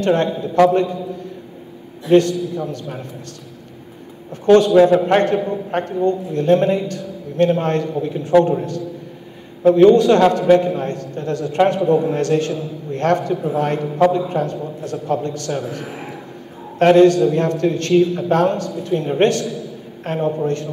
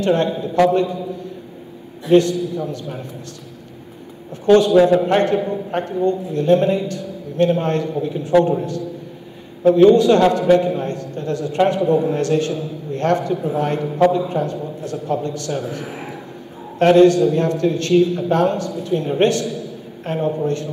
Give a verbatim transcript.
interact with the public, this becomes manifest. Of course, wherever practical, practical, we eliminate, we minimize, or we control the risk. But we also have to recognize that as a transport organization, we have to provide public transport as a public service. That is, that we have to achieve a balance between the risk and operational